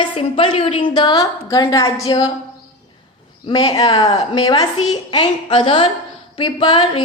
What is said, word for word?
simple during the Ganrajya. May, uh, Mewasi and other people